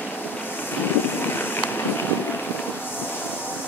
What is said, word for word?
(no speech)